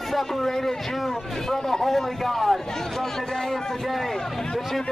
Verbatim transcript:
separated you from a holy God. So today is the day that you can